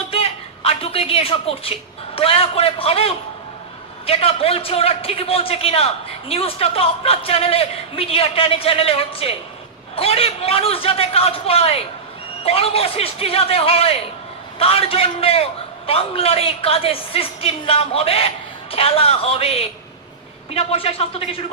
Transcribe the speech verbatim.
আর ঢুকে গিয়ে সব করছে। দয়া করে ভাবুন যেটা বলছে ওরা ঠিক বলছে কিনা। নিউজটা তো আপনার চ্যানেলে, মিডিয়া টেনে চ্যানেলে হচ্ছে। গরিব মানুষ যাতে কাজ পায়, কর্মসৃষ্টি যাতে হয়, তার জন্য বাংলার এই কাজের সৃষ্টির নাম হবে খেলা হবে। বিনা পয়সায় স্বাস্থ্য থেকে শুরু